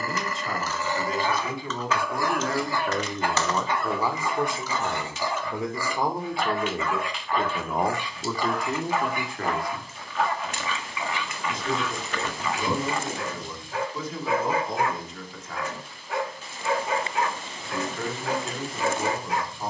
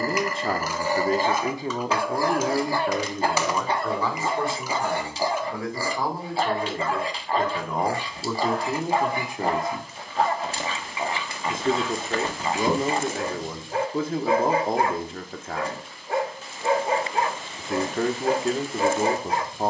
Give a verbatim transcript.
Any challenge remains an integral and ordinarily fairly one or one hundred percent challenge, but it is commonly terminated if and all with the attainment of maturity. His physical strength, well known to everyone, put him above all danger of attack. The encouragement given to the goalpost